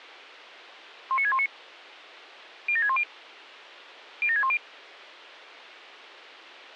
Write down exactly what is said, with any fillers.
(no speech)